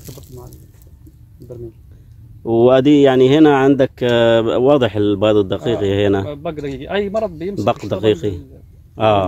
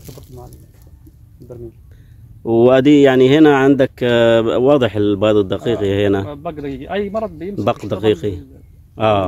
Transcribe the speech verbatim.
وادي يعني هنا عندك واضح البياض الدقيقي. هنا بق دقيقي، اي مرض بيمسك بق دقيقي اه